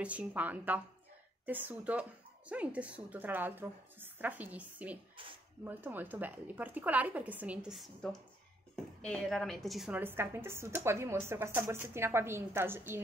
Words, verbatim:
e cinquanta. Tessuto, sono in tessuto tra l'altro, strafighissimi, molto molto belli, particolari perché sono in tessuto e raramente ci sono le scarpe in tessuto. Poi vi mostro questa borsettina qua vintage in